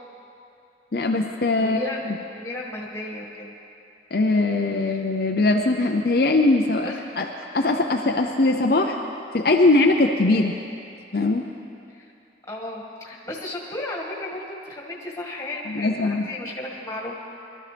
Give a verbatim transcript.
لا بس آه، مديرة مديرة مهدية وكده. آه، لا بس أنا متهيألي ان سو... اصل اصل اصل اصل صباح في الايدي الناعمه كانت كبيره، فاهمه؟ اه، بس شطورة على فكرة برضه، انت خمنتي صح يعني، ممكن بس يكون عندي مشكلة في المعلومة.